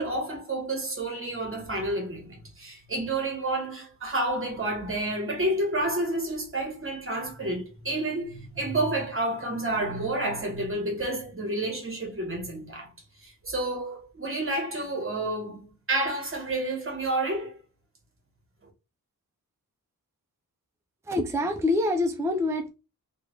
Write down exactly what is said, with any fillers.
often focus solely on the final agreement, ignoring on how they got there. But if the process is respectful and transparent, even imperfect outcomes are more acceptable because the relationship remains intact. So, would you like to uh, add on some review from your end? Exactly, I just want to add